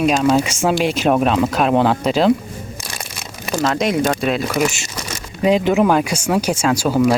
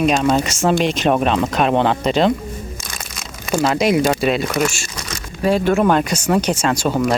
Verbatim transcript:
Sünger markasının bir kilogramlık karbonatları. Bunlar da elli dört lira elli kuruş. Ve Duru markasının keten tohumları.